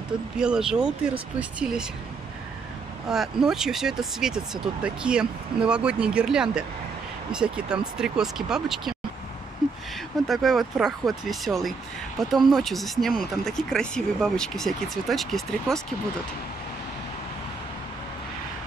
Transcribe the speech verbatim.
Тут бело-желтые распустились. А ночью все это светится. Тут такие новогодние гирлянды. И всякие там стрекозки-бабочки. Вот такой вот проход веселый. Потом ночью засниму. Там такие красивые бабочки, всякие цветочки, стрекозки будут.